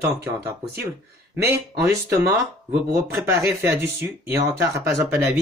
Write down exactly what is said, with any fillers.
tant qu'il est en temps possible. Mais, en justement, vous pourrez préparer, faire dessus, et en temps, par exemple, à la vie,